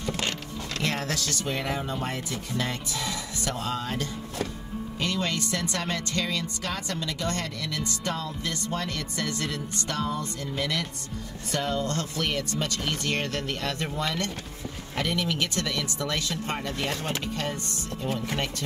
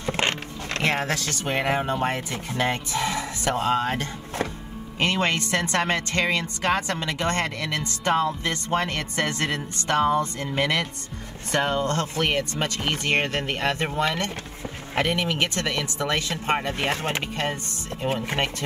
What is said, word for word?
Yeah, that's just weird. I don't know why it didn't connect. So odd. Anyway, since I'm at Terry and Scott's, I'm gonna go ahead and install this one. It says it installs in minutes, so hopefully it's much easier than the other one. I didn't even get to the installation part of the other one because it wouldn't connect to